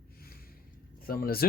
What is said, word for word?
So I'm going to zoom